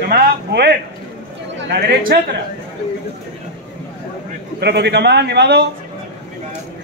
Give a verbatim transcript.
Más bueno. La derecha atrás. Otro poquito más, animado.